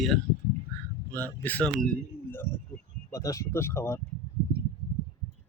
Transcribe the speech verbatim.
আমরা বিশ্রাম বাতাস টাতাস খাওয়ার